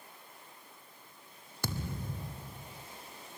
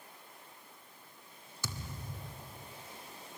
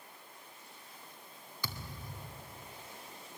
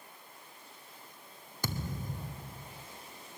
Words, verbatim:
(no speech)